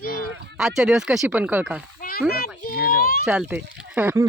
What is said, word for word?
आजच्या दिवस कशी पण कळकाळ चालते.